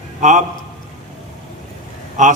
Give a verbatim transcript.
आप